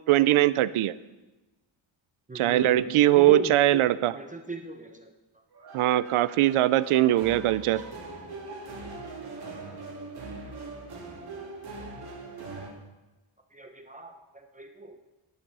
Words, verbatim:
Twenty nine thirty है, चाहे लड़की हो चाहे लड़का। हाँ काफी ज्यादा चेंज हो गया कल्चर।